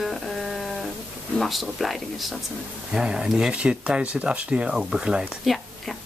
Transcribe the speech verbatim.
masteropleiding is dat. Ja, ja, en die heeft je tijdens het afstuderen ook begeleid? Ja.